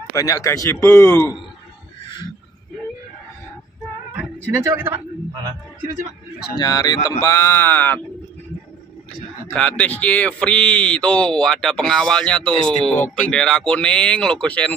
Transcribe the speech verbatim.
Banyak gazebo. Sini aja Pak kita Pak. Mana? Sini aja Pak. Nyari tempat. Gratis ki free tuh, ada pengawalnya tuh. Bendera kuning, logo Sen